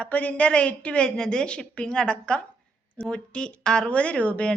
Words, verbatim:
അപ്പോൾ ഇതിൻ്റെ റേറ്റ് വരുന്നത് ഷിപ്പിംഗ് അടക്കം നൂറ്റി അറുപത് രൂപയാണ്.